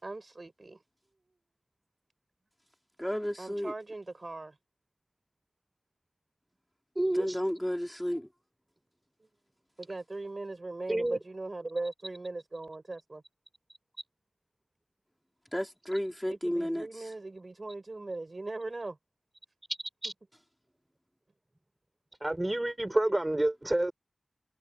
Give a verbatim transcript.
I'm sleepy. Go to sleep. I'm charging the car. Then don't go to sleep. We got three minutes remaining, but you know how the last three minutes go on Tesla. That's three fifty minutes. Three minutes, it could be twenty-two minutes. You never know. Have you reprogrammed your Tesla?